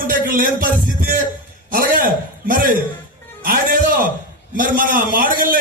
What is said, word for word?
ఇక్కడ లేని పరిస్థితి. అలాగే మరి ఆయన ఏదో మరి మన మాడగల్లి